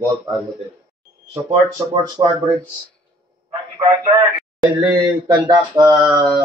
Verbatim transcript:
Bolt and hotel. Support, support squad, Briggs. Kindly conduct uh,